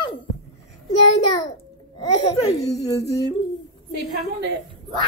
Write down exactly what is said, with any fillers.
No, no. Say, parlons-les.